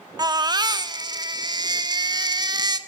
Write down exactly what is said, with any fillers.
(no speech)